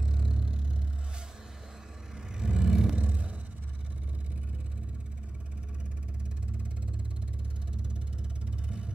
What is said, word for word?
(no speech)